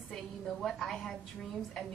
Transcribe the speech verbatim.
say, you know what, I have dreams and